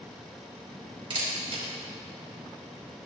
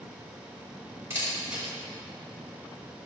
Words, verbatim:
(no speech)